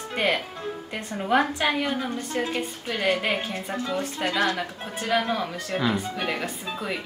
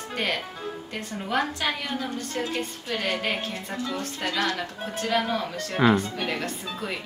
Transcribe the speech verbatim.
ででそのワンちゃん用の虫除けスプレーで検索をしたらなんかこちらの虫除けスプレーがすっごい